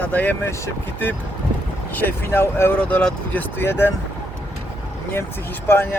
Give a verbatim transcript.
Nadajemy szybki typ. Dzisiaj finał Euro do lat dwudziestu jeden. Niemcy, Hiszpania.